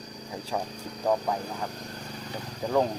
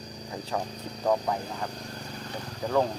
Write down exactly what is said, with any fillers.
ใครชอบคลิปต่อไปนะครับจะลง